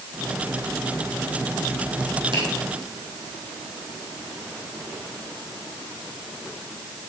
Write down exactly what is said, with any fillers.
(no speech)